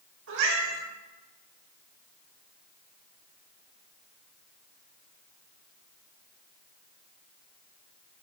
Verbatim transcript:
(no speech)